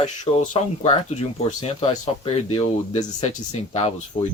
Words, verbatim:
Baixou só um quarto de um por cento, aí só perdeu dezessete centavos, foi